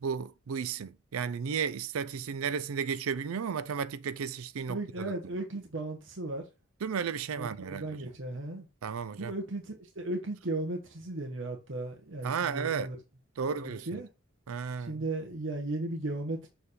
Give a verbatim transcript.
bu bu isim. Yani niye istatistiğin neresinde geçiyor bilmiyorum ama matematikle kesiştiği Ök- noktada. Evet, Öklit bağıntısı var. Değil mi? Öyle bir şey var Or- herhalde Oradan hocam. geçer. He. Tamam Bu hocam. Öklit işte Öklit geometrisi deniyor hatta, yani Ha, şimdi evet. alır Doğru diyorsun. coğrafya. Ha, Şimdi ya yeni bir geometri